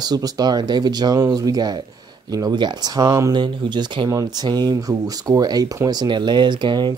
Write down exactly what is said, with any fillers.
superstar and David Jones. We got, you know, we got Tomlin, who just came on the team, who scored eight points in that last game.